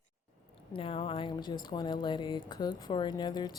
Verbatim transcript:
Now I am just going to let it cook for another